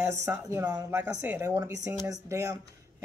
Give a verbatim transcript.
as some, you know, like I said, they want to be seen as damn